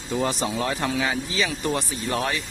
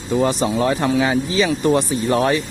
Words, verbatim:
ตัวสองร้อยทำงานเยี่ยงตัวสี่ร้อย